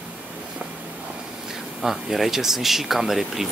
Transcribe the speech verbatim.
Ah, iar aici sunt și camere private.